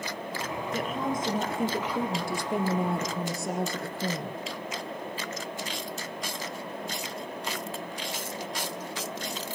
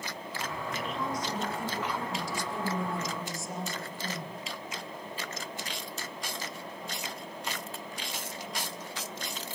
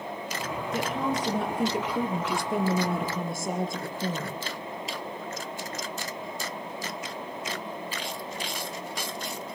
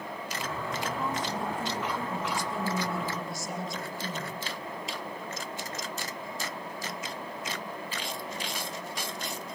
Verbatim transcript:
The owls did not think it prudent to spend the night upon the sides of the clearing.